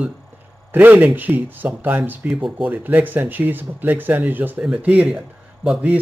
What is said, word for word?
trailing sheets. Sometimes people call it Lexan sheets, but Lexan is just a material. But these